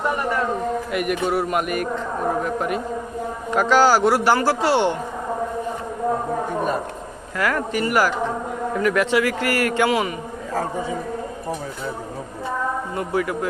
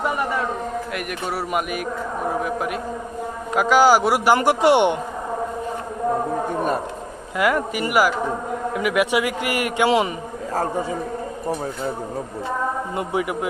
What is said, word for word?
এই যে গরুর মালিক, গরুর ব্যাপারী। কাকা, গরুর দাম কত? তিন লাখ। হ্যাঁ, তিন লাখ। এমনি বেচা বিক্রি কেমন? নব্বই নব্বই টব্বই